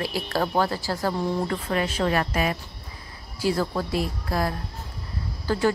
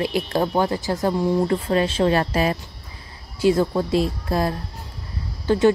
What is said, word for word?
एक बहुत अच्छा सा मूड फ्रेश हो जाता है चीज़ों को देखकर। तो जो